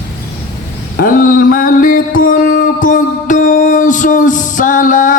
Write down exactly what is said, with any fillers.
Al-Malikul Quddus Salam